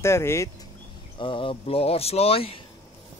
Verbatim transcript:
tractor het 'n uh, blaarslaai